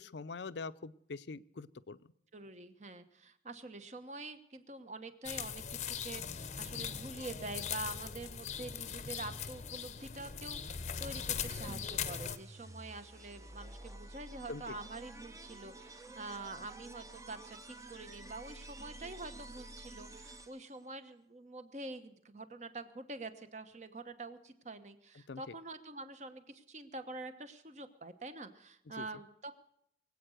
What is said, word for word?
সময়ও দেওয়া খুব বেশি গুরুত্বপূর্ণ। জরুরি, হ্যাঁ। আসলে সময় কিন্তু অনেকটাই অনেক কিছুকে আসলে ভুলিয়ে দেয় বা আমাদের মধ্যে নিজেদের আত্ম উপলব্ধিটাকেও তৈরি করতে সাহায্য করে। যে সময় আসলে মানুষকে বোঝায় যে একদম হয়তো ঠিক। আমারই ভুল ছিল। আ আমি হয়তো কাজটা ঠিক করিনি বা ওই সময়টাই হয়তো ভুল ছিল। ওই সময়ের মধ্যে এই ঘটনাটা ঘটে গেছে। এটা আসলে ঘটাটা উচিত হয় নাই। একদম ঠিক। তখন হয়তো মানুষ অনেক কিছু চিন্তা করার একটা সুযোগ পায়, তাই না? জি, জি। আম তখ